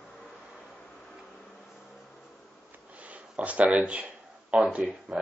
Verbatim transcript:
Aztán egy anti